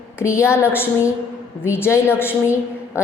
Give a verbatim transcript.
ક્રિયાલક્ષ્મી, Vijayalakshmi